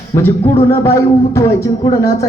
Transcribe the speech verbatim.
म्हणजे कुठून बाई उठवायची कुठं नाचायची